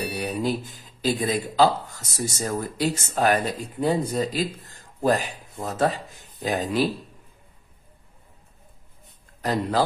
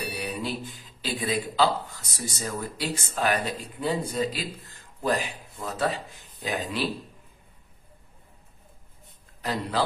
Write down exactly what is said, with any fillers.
يعني إكغيك أ خاصو يساوي إكس أ على اثنان زائد واحد. واضح؟ يعني أن